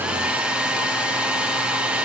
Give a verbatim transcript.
(no speech)